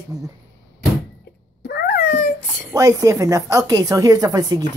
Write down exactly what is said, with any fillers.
It burnt! Why is safe enough? Okay, so here's the first thing you do.